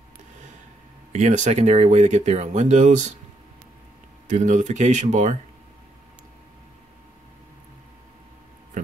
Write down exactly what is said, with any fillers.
Again, a secondary way to get there on Windows, through the notification bar.